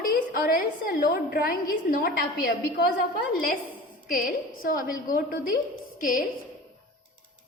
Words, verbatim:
or else a load drawing is not appear because of a less scale. So I will go to the scales.